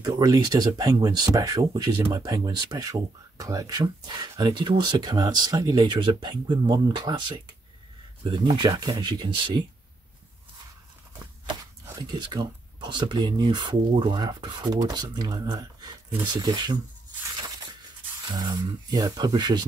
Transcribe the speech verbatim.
got released as a Penguin Special, which is in my Penguin Special collection, and it did also come out slightly later as a Penguin Modern Classic with a new jacket, as you can see. I think it's got possibly a new forward or after forward, something like that, in this edition. Um, yeah, publishers